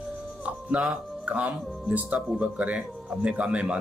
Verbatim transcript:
अपना काम निष्ठापूर्वक करें, अपने काम में ईमान